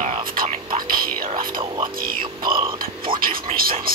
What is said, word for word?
of coming back here after what you pulled. Forgive me, Sensei.